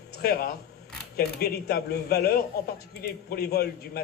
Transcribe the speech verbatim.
très rare, qui a une véritable valeur, en particulier pour les vols du matin.